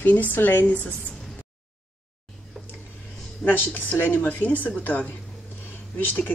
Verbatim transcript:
Фини солени с... Нашите солени мафини са готови. Вижте